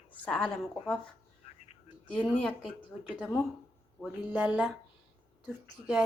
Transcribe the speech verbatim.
sa'a lama qofaaf deemnee akka itti hojjetamu waliin laallaa turtii gaarii.